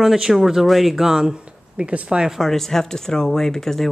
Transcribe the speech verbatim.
Furniture was already gone because firefighters have to throw away because they